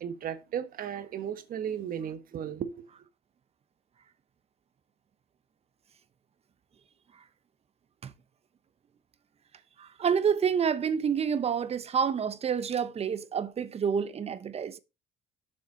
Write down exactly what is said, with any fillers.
interactive, and emotionally meaningful. Another thing I've been thinking about is how nostalgia plays a big role in advertising.